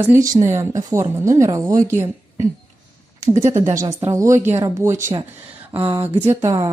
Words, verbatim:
различные формы нумерологии, где-то даже астрология рабочая, где-то